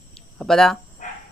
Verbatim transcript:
അപ്പോൾ അതാ